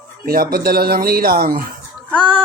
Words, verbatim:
Pinapadala ng nilang.